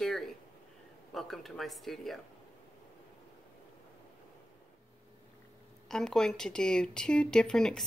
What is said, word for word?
Sherry, welcome to my studio. I'm going to do two different